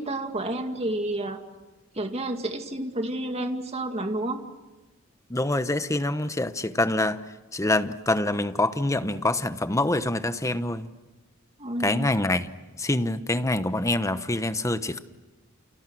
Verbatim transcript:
Tơ của em thì ờ, kiểu như là dễ xin freelancer lắm đúng không? Đúng rồi, dễ xin lắm chị ạ. Chỉ cần là chỉ là cần là mình có kinh nghiệm, mình có sản phẩm mẫu để cho người ta xem thôi. Ừ. Cái ngành này xin cái ngành của bọn em là freelancer chỉ